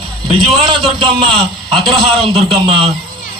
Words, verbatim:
Vijayawada Durgamma, Agraharam Durgamma